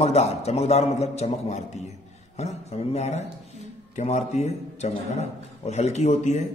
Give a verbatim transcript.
चमकदार, चमकदार मतलब चमक मारती है, है ना, समझ में आ रहा है, क्या मारती है, चमक, है ना। और हल्की होती है